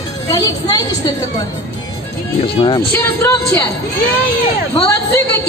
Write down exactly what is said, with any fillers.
Галик, знаете, что это такое? Не знаем. Еще раз громче. Молодцы какие!